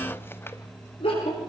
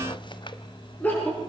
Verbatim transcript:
No.